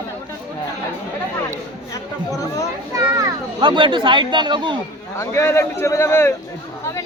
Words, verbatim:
কাকু একটু সাইড দেন কাকু, আঙ্কেল একটু চেপে যাবে।